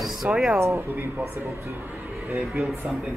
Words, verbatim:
所有。